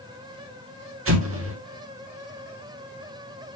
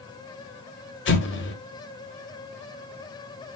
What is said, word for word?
(no speech)